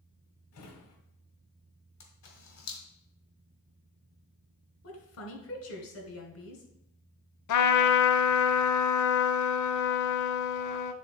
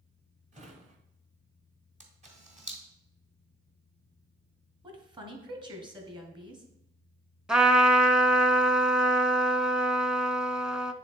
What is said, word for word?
"What funny creatures," said the young bees.